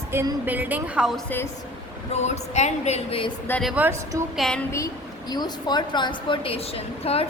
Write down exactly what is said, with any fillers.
In building houses, roads and railways, the rivers too can be used for transportation. Third,